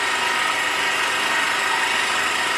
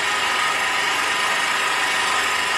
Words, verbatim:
(no speech)